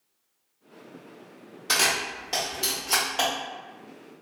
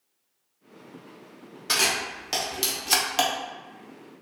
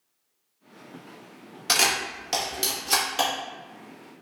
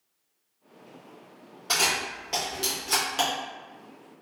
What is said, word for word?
(no speech)